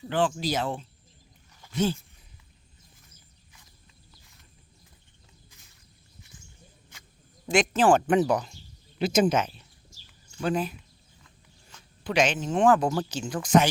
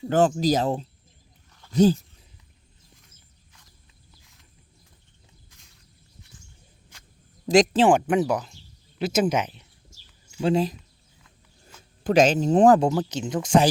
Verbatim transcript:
ดอกเดียวนี่เด็ดยอดมันบ่หรือจังใดเบิ่งแหน่ผู้ใดนี่งัวบ่มากินทุกไส